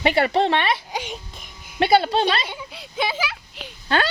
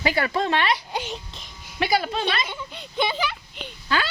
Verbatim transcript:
ไม่กระปื้อไหมไม่กระปื้อไหมฮะ